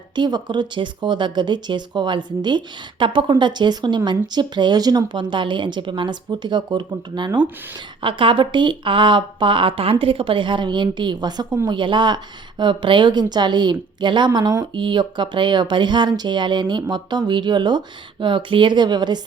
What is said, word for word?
ప్రతి ఒక్కరూ చేసుకోదగ్గది, చేసుకోవాల్సింది. తప్పకుండా చేసుకుని మంచి ప్రయోజనం పొందాలి అని చెప్పి మనస్ఫూర్తిగా కోరుకుంటున్నాను. కాబట్టి ఆ ఆ తాంత్రిక పరిహారం ఏంటి, వసకొమ్ము ఎలా ప్రయోగించాలి, ఎలా మనం ఈ యొక్క ప్రయో పరిహారం చేయాలి అని మొత్తం వీడియోలో క్లియర్గా వివరిస్తాను.